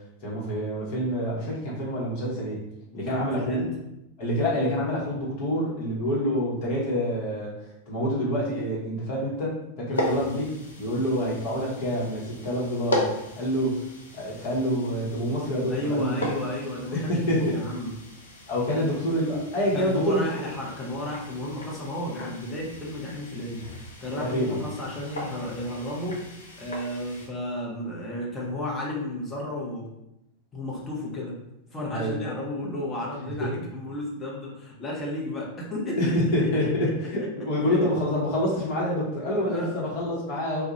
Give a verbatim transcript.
في في فيلم مش فاكر كان فيلم ولا مسلسل ايه، اللي كان في عامل اخوه، الهند. اللي كان اللي كان عامل اخوه الدكتور اللي بيقول له انت جاي ت- تموته دلوقتي إيه، انت فاهم انت فاكر اللقطه دي؟ بيقول له هيدفعوا لك كام؟ ستة آلاف دولار. قال له قال له ده مصري يا دكتور. ايوه ايوه ايوه ده ما كانش دور يا عم. او كان الدكتور اللي اي كان كان هو الدكتور. رايح يحرك، كان هو رايح في مهمه خاصه، ما هو كان بدايه فيلم جحيم في الهند، كان رايح في تقريبا مهمه خاصه عشان يهر- يهربه. فكان هو عالم ذره و- ومخطوف وكده، فراح عشان ايوه. يهربوا بيقول له عرضين عليك الفلوس ده، لا خليك بقى. ويقول له طب ما خلص- ما خلصتش معاه يا دكتور؟ قال له انا لسه بخلص معاه اهو.